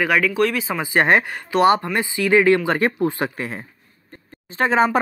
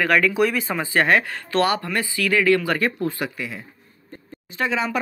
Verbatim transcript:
Regarding कोई भी समस्या है तो आप हमें सीधे डीएम करके पूछ सकते हैं। इंस्टाग्राम पर